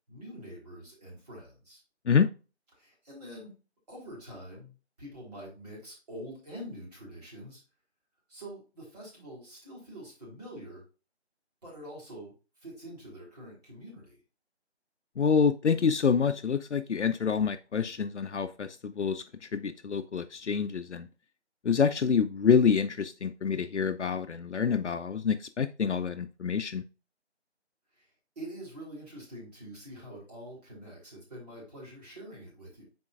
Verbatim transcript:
new neighbors and friends. Hmm. And then over time, people might mix old and new traditions, so the festival still feels familiar, but it also fits into their current community. Well, thank you so much. It looks like you answered all my questions on how festivals contribute to local exchanges, and it was actually really interesting for me to hear about and learn about. I wasn't expecting all that information. It is really interesting to see how it all connects. It's been my pleasure sharing it with you.